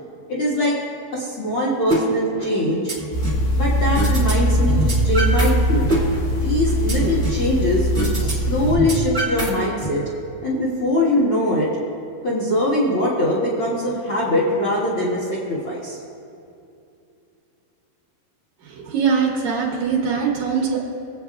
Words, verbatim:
It is like a small personal change, but that reminds me to stay mindful. These little changes slowly shift your mindset, and before you know it, conserving water becomes a habit rather than a sacrifice. Yeah, exactly. That sounds